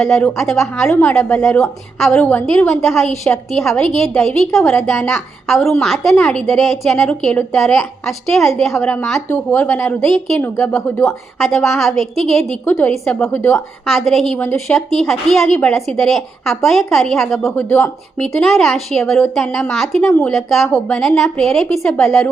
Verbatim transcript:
ಬಲ್ಲರು ಅಥವಾ ಹಾಳು ಮಾಡಬಲ್ಲರು. ಅವರು ಹೊಂದಿರುವಂತಹ ಈ ಶಕ್ತಿ ಅವರಿಗೆ ದೈವಿಕ ವರದಾನ. ಅವರು ಮಾತನಾಡಿದರೆ ಜನರು ಕೇಳುತ್ತಾರೆ. ಅಷ್ಟೇ ಅಲ್ಲದೆ ಅವರ ಮಾತು ಓರ್ವನ ಹೃದಯಕ್ಕೆ ನುಗ್ಗಬಹುದು ಅಥವಾ ಆ ವ್ಯಕ್ತಿಗೆ ದಿಕ್ಕು ತೋರಿಸಬಹುದು. ಆದರೆ ಈ ಒಂದು ಶಕ್ತಿ ಅತಿಯಾಗಿ ಬಳಸಿದರೆ ಅಪಾಯಕಾರಿಯಾಗಬಹುದು. ಮಿಥುನ ರಾಶಿಯವರು ತನ್ನ ಮಾತಿನ ಮೂಲಕ ಒಬ್ಬನನ್ನು ಪ್ರೇರೇಪಿಸಬಲ್ಲರು